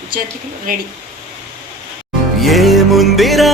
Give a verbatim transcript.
జంతికలు రెడీ.